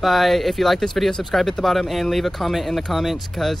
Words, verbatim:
by, if you like this video, subscribe at the bottom and leave a comment in the comments, because